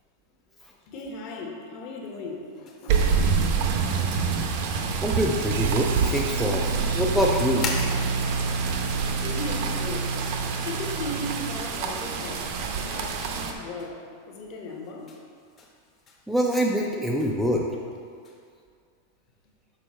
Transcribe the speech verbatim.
Hey, hi, how are you doing? I'm doing pretty good. Thanks for asking. What about you? Pretty okay. I keep thinking about how this topic touches each word, isn't a number? Well, I meant every word.